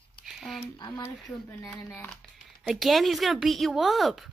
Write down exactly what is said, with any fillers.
Um, I'm on a field, Banana Man. Again, he's gonna beat you up.